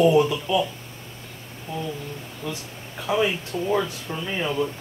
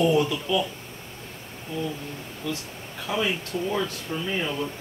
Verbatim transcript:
Oh, the ball oh, was coming towards Firmino, but